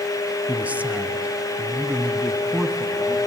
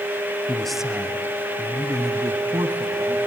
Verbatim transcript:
He was silent, and even as we forfeited